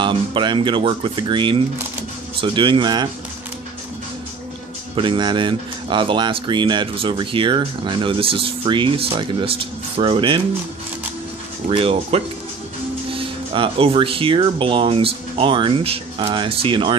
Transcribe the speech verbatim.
Um, but I'm going to work with the green. So doing that, putting that in. Uh, the last green edge was over here, and I know this is free, so I can just throw it in real quick. Uh, over here belongs orange. Uh, I see an orange